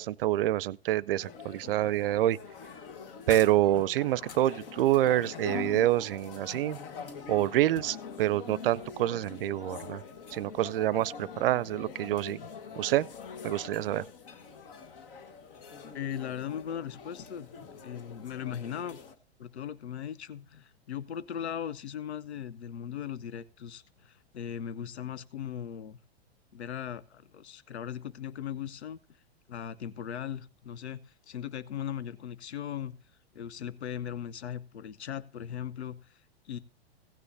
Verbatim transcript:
bastante aburrida, bastante desactualizada a día de hoy. Pero sí, más que todo youtubers, eh, videos en así, o reels, pero no tanto cosas en vivo, ¿verdad? Sino cosas ya más preparadas, es lo que yo sigo. ¿Usted? Me gustaría saber. Eh, la verdad, muy buena respuesta. Eh, me lo imaginaba por todo lo que me ha dicho. Yo, por otro lado, sí soy más de- del mundo de los directos. Eh, me gusta más como ver a, a los creadores de contenido que me gustan a tiempo real. No sé, siento que hay como una mayor conexión. Eh, usted le puede enviar un mensaje por el chat, por ejemplo, y